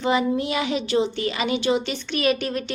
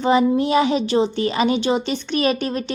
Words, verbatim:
one मी आहे ज्योती आणि ज्योतिष क्रिएटिव्हिटी